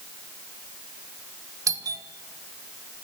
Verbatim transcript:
(no speech)